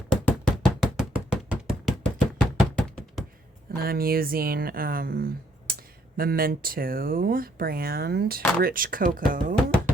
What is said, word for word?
And I'm using um, Memento brand Rich Cocoa.